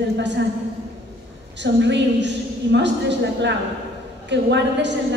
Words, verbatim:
del passat. Somrius i mostres la clau, que guardes en la